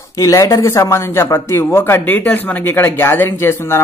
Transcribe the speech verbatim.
ఈ లైటర్ కి సంబంధించిన ప్రతి ఒక్క డీటెయిల్స్ మనకి ఇక్కడ గ్యాదరింగ్ చేస్తున్నారు.